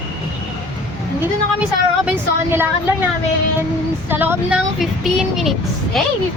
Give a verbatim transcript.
Nandito na kami sa Robinson. Nilakad lang namin sa loob ng fifteen minutes. Hey!